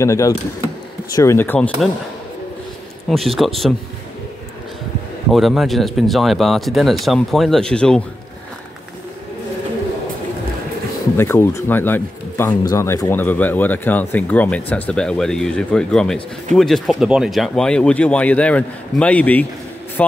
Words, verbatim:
Going to go touring the continent. Oh, she's got some, I would imagine it's been zybarted then at some point. Look, she's all, what they called, like like bungs, aren't they, for want of a better word? I can't think. Grommets, that's the better word to use it for it. Grommets. You wouldn't just pop the bonnet jack, why would you, while you're there, and maybe